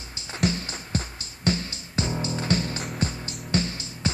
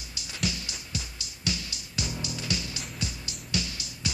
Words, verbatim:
(no speech)